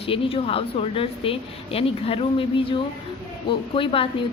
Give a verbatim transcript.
यानी जो house holders थे, यानी घरों में भी जो वो कोई बात नहीं